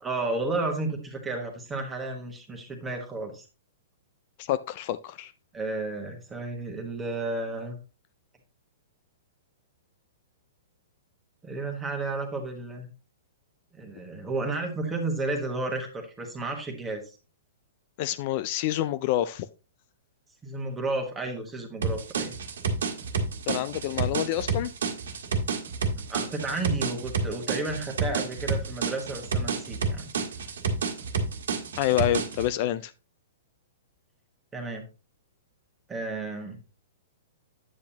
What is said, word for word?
اه والله العظيم كنت فاكرها، بس انا حاليا مش مش في دماغي خالص. فكر فكر. آه ثواني ال تقريبا حاجة ليها علاقة بال ال- هو أنا عارف مقياس الزلازل اللي هو ريختر، بس ما أعرفش الجهاز. اسمه سيزوموجراف. سيزموجراف، أيوه سيزموجراف أيوه. كان عندك المعلومة دي أصلا؟ آه، كانت عندي وكنت وتقريبا خدتها قبل كده في المدرسة، بس أنا نسيت يعني. أيوه أيوه، طب اسأل أنت. تمام. آه